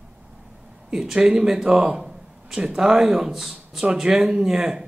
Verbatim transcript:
I czyńmy to, czytając codziennie